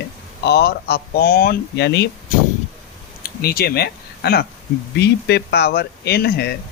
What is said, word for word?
और अपॉन यानी नीचे में है ना b पे पावर n है